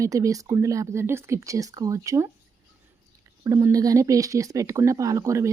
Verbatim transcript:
అయితే వేసుకోండి, లేకపోతే స్కిప్ చేసుకోవచ్చు. ఇప్పుడు ముందుగానే పేస్ట్ చేసి పెట్టుకున్న పాలకూర